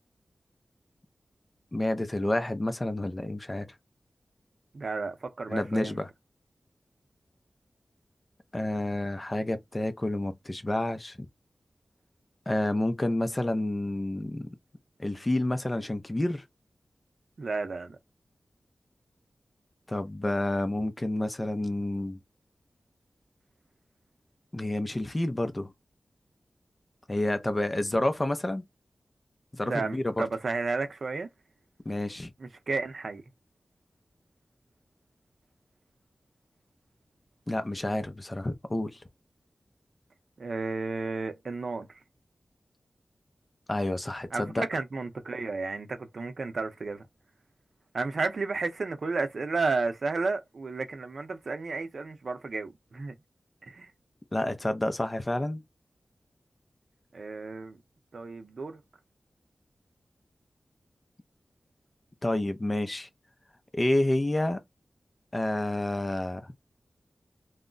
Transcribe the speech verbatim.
معدة الواحد مثلا ولا ايه؟ مش عارف. لا لا، فكر احنا بقى شوية بنشبع. انت. آه حاجة بتاكل وما بتشبعش. آه ممكن مثلا الفيل مثلا عشان كبير. لا لا لا. طب آه ممكن مثلا، هي مش الفيل برضو. هي طب الزرافة مثلا. زرافة لا، كبيرة طب برضو. اسهلها لك شوية. ماشي. مش كائن حي. لا مش عارف بصراحة، قول. آه النار. ايوه صح، على فكرة تصدق. كانت منطقية، يعني انت كنت ممكن تعرف تجيبها. انا مش عارف ليه بحس ان كل الاسئلة سهلة، ولكن لما انت بتسألني اي سؤال مش بعرف اجاوب. لا تصدق صح فعلا. آه طيب دورك. طيب ماشي. ايه هي؟ آه